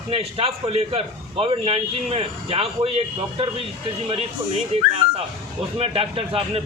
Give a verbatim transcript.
अपने स्टाफ को लेकर कोविड नाइन्टीन में जहाँ कोई एक डॉक्टर भी किसी मरीज को नहीं देख रहा था, उसमें डॉक्टर साहब ने